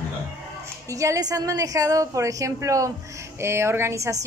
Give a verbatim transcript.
Y ya les han manejado, por ejemplo, eh, organizaciones